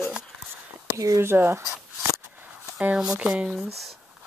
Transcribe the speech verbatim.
Here's uh, Animal Kings.